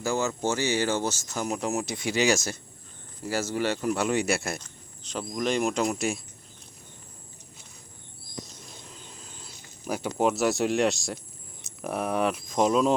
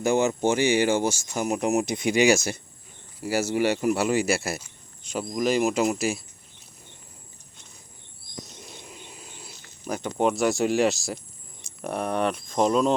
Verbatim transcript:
দেওয়ার পরে এর অবস্থা মোটামুটি ফিরে গেছে, গাছগুলো এখন ভালোই দেখায়, সবগুলোই মোটামুটি একটা পর্যায়ে চলে আসছে আর ফলনও